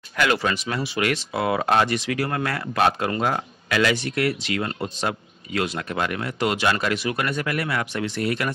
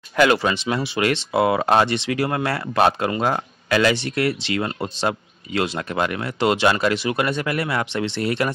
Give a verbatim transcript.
Hello friends, मैं हूं सुरेश और आज इस वीडियो में मैं बात करूंगा एल आई सी के जीवन उत्सव योजना के बारे में। तो जानकारी शुरू करने से पहले मैं आप सभी से यही कहना